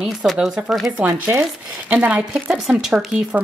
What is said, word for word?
So those are for his lunches. And then I picked up some turkey for